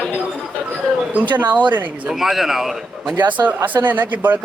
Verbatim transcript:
तुमच्या नावावर आहे नाही? माझ्या नावावर आहे. म्हणजे असं असं नाही ना की बळक